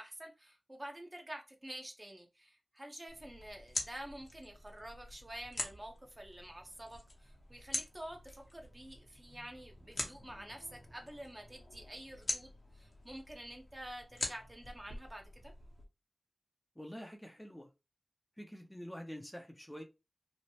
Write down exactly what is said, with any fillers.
أحسن وبعدين ترجع تتناقش تاني. هل شايف إن ده ممكن يخرّجك شوية من الموقف اللي معصّبك ويخلّيك تقعد تفكّر بيه فيه يعني بهدوء مع نَفْسك قبل ما تدّي أي ردود ممكن إن أنت ترجع تندم عنها بعد كده؟ والله حاجة حلوة، فكرة إن الواحد ينسحب شوية